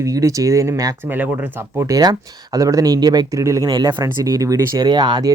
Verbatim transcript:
Video ചെയ്തതിന് maximum എല്ലാ കൂട്ടരും സപ്പോർട്ട് ചെയ്യുക. അതുപോലെ തന്നെ ഇന്ത്യ ബൈക്ക് ത്രീ ഡിയിലേക്ക് എല്ലാ ഫ്രണ്ട്സിൻ്റെ ഈ ഒരു വീഡിയോ ഷെയർ ചെയ്യുക. ആദ്യം